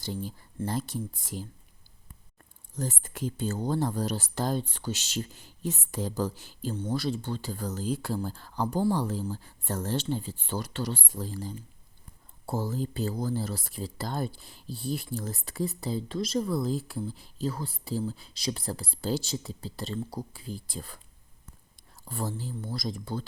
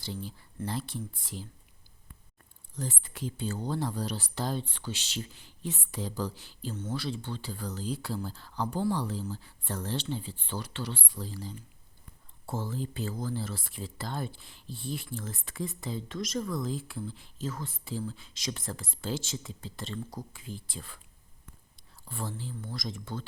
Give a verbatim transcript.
загострені на кінці. Листки піона виростають з кущів і стебел і можуть бути великими або малими, залежно від сорту рослини. Коли піони розквітають, їхні листки стають дуже великими і густими, щоб забезпечити підтримку квітів. Вони можуть бути